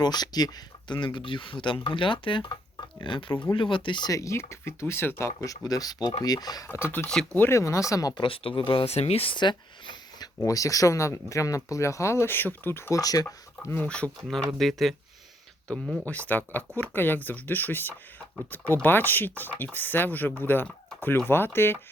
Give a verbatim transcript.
трошки, то вони будуть там гуляти, прогулюватися, і Квітуся також буде в спокої. А тут у ці кури, вона сама просто вибрала це місце. Ось, якщо вона прям наполягала, щоб тут хоче, ну, щоб народити, тому ось так. А курка, як завжди, щось от побачить і все вже буде клювати,